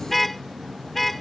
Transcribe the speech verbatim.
(no speech)